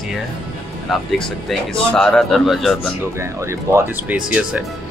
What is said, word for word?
है। आप देख सकते हैं कि सारा दरवाजा बंद हो गए हैं और ये बहुत ही स्पेसियस है।